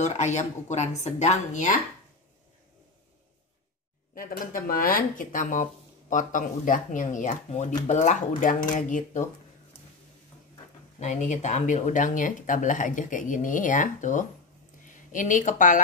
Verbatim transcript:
telur ayam ukuran sedang ya. Nah teman-teman, kita mau potong udangnya ya, mau dibelah udangnya gitu. Nah ini kita ambil udangnya, kita belah aja kayak gini ya, tuh. Ini kepala